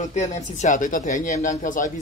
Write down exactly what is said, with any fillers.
Đầu tiên em xin chào tới toàn thể anh em đang theo dõi video